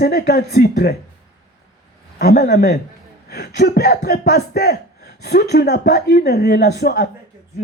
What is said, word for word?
Ce n'est qu'un titre. Amen, amen. Tu peux être pasteur si tu n'as pas une relation avec Dieu.